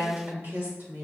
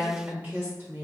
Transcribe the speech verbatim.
and kissed me.